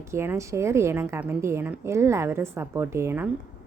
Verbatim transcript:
Like ചെയ്യണം, share ചെയ്യണം, comment ചെയ്യണം, എല്ലാവരും സപ്പോർട്ട് ചെയ്യണം.